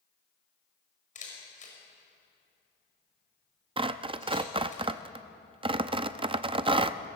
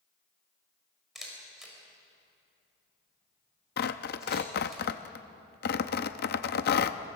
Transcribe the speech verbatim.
(no speech)